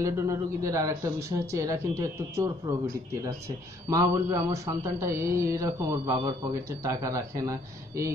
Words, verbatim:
মেলাডোনা রোগীদের আর একটা বিষয় হচ্ছে এরা কিন্তু একটু চোর প্রবৃত্তির আছে। মা বলবে আমার সন্তানটা এই এরকম, ওর বাবার পকেটে টাকা রাখে না, এই